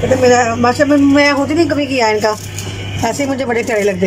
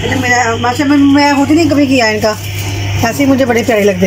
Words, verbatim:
मेरा माशा में मैं खुद नहीं कभी किया इनका, ऐसे ही मुझे बड़े प्यारे लगते हैं।